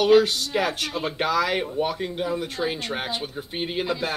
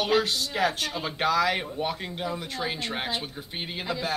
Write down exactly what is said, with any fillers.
sketch of a guy walking down the train tracks with graffiti in the back.